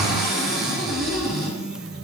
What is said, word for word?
(no speech)